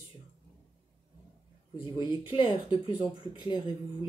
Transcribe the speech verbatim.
Vous y voyez clair, de plus en plus clair, et vous voulez